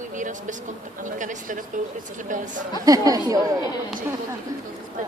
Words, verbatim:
Výraz bezkontaktní kanisterapeutický bez. Jo.